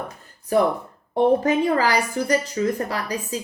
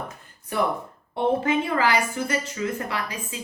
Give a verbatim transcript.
So open your eyes to the truth about this situation.